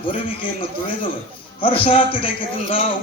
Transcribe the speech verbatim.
ಬರುವಿಕೆಯನ್ನು ತುಳಿದು ಹರ್ಷಾತಿರೇಕದಿಂದ